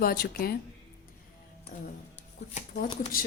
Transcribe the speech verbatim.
आ चुके हैं। uh, कुछ बहुत कुछ